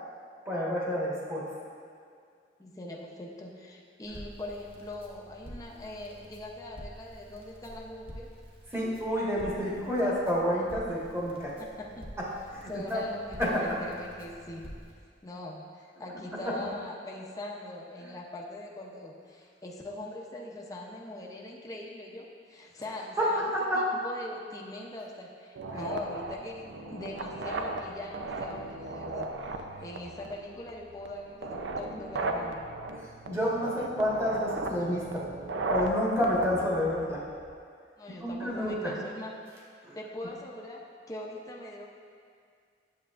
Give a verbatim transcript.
para verla después. Y sería perfecto. Y por ejemplo, hay una, eh, llegaste a ver la de ¿Dónde están las mujeres? Sí, uy, de mis películas favoritas de cómica. Seguramente que sí. No, aquí estaba pensando en las partes de cuando esos hombres se disfrazaban de mujer, era increíble, yo. O sea, ese tipo de vestimenta, o sea, no, ahorita que demasiado maquillaje, demasiado, de verdad. En esa película yo puedo dar un top número uno. Yo no sé cuántas veces la he visto, pero nunca me canso de verla. No, yo tampoco me canso, es más, te puedo asegurar que ahorita me dio